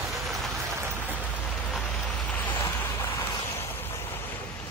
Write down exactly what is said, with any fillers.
(no speech)